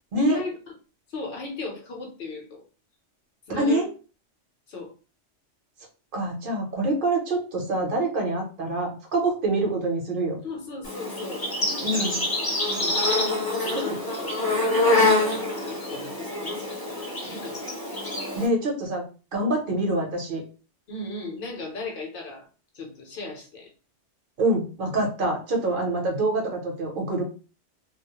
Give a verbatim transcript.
意ね。外とそう相手を深掘ってみるとつながる。かね。そそっか。じゃあ、これからちょっとさ、誰かに会ったら、深掘ってみることにするよ。うそうそうそうそううん。で、ちょっとさ、頑張ってみる、私。うんうんなんか誰かいたらちょっとシェアしてうん、わかった。ちょっと、あの、また動画とか撮って送る。